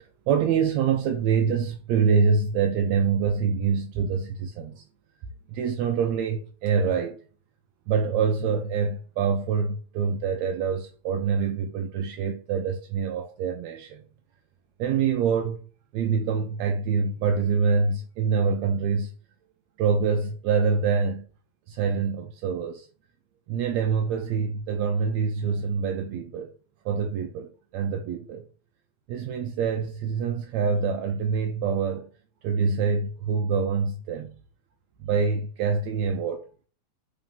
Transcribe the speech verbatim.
Voting is one of the greatest privileges that a democracy gives to the citizens. It is not only a right, but also a powerful tool that allows ordinary people to shape the destiny of their nation. When we vote, we become active participants in our country's progress rather than silent observers. In a democracy, the government is chosen by the people, for the people, and the people. This means that citizens have the ultimate power to decide who governs them by casting a vote.